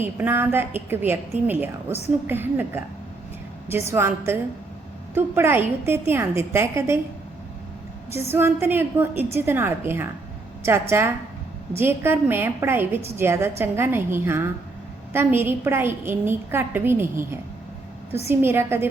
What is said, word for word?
ਦੀਪ ਨਾਂ ਦਾ ਇੱਕ ਵਿਅਕਤੀ ਮਿਲਿਆ। ਉਸ ਨੂੰ ਕਹਿਣ ਲੱਗਾ, ਜਸਵੰਤ, ਤੂੰ ਪੜ੍ਹਾਈ ਉੱਤੇ ਧਿਆਨ ਦਿੱਤਾ ਹੈ ਕਦੇ? ਜਸਵੰਤ ਨੇ ਅੱਗੋਂ ਇੱਜ਼ਤ ਨਾਲ ਕਿਹਾ, ਚਾਚਾ, ਜੇਕਰ ਮੈਂ ਪੜ੍ਹਾਈ ਵਿੱਚ ਜ਼ਿਆਦਾ ਚੰਗਾ ਨਹੀਂ ਹਾਂ ਤਾਂ ਮੇਰੀ ਪੜ੍ਹਾਈ ਇੰਨੀ ਘੱਟ ਵੀ ਨਹੀਂ ਹੈ। ਤੁਸੀਂ ਮੇਰਾ ਕਦੇ